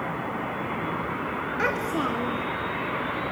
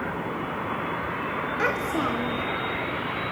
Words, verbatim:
Awesome.